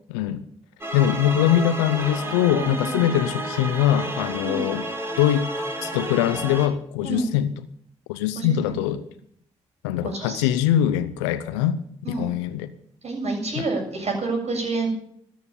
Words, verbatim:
うん。でも僕が見た感じですと、なんか全ての食品が、あの、ドイツとフランスでは50うん。セント。50セントだと、なんだろう、ごじゅう、はちじゅうえんくらいかな。日本うん。円で。じゃあ今1な、ユーロってひゃくろくじゅうえん